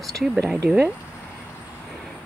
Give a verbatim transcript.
to, but I do it.